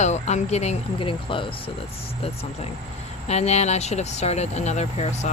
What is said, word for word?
So I'm getting I'm getting close, so that's that's something. And then I should have started another pair of socks.